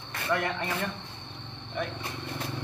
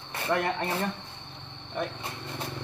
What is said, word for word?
Đây nha anh em nhé. Đấy.